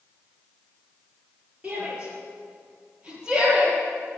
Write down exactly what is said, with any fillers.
Damn it! Damn it!